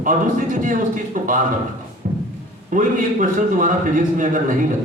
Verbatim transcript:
और दूसरी चीज उस चीज को बार बार कोई भी एक क्वेश्चन तुम्हारा फिजिक्स में अगर नहीं लगता